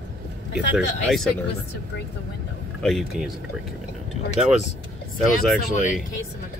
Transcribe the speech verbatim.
I if there's the ice, ice on the river. Was to break the window. Oh, you can use it to break your window too. Or that was that was actually. In case of a